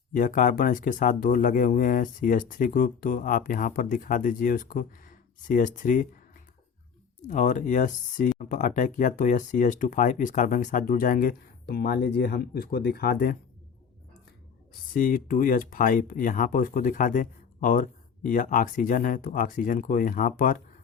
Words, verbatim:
यह कार्बन इसके साथ दो लगे हुए हैं सी एच थ्री ग्रुप, तो आप यहाँ पर दिखा दीजिए उसको सी एच थ्री, और यह सी पर अटैक किया तो यह सी एच टू फाइव इस कार्बन के साथ जुड़ जाएंगे। तो मान लीजिए हम इसको दिखा दें सी टू एच फाइव, यहाँ पर उसको दिखा दें, और यह ऑक्सीजन है तो ऑक्सीजन को यहाँ पर